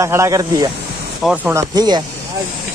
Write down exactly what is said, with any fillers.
खड़ा कर दिया और सोना, ठीक है।